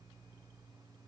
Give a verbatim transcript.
(no speech)